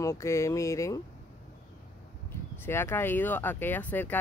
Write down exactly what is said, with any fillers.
Como que miren, se ha caído aquella cerca